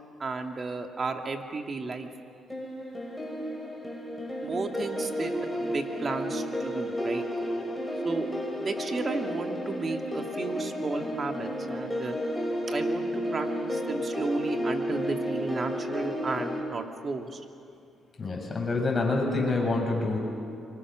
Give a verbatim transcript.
and uh, our everyday life. More things than big plans to do, right? So next year I want to make a few small habits, and uh, I want to practice them slowly until they feel natural and not forced. Yes, and there is an another thing I want to do.